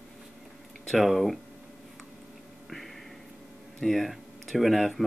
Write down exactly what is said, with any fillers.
So yeah, two and a half